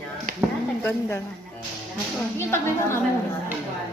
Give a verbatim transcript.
Ang ganda. Yung tabi mo nga muna.